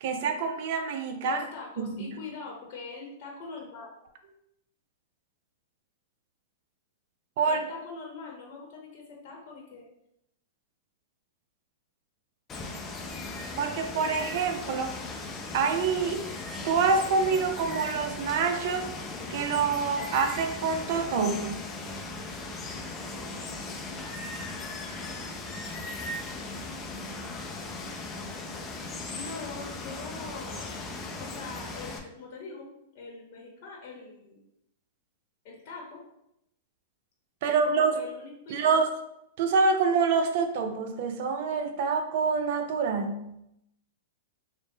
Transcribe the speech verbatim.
Que sea comida mexicana. tacos. Y cuidado, porque el taco normal, el Por, taco normal, no me gusta de que ese taco, de que porque, por ejemplo, ahí tú has comido como los nachos que lo hacen con totón. no, yo, o sea, el, como te digo, el mexicano, el, el taco, Pero los, el único, los, tú sabes como los totopos, que son el taco natural.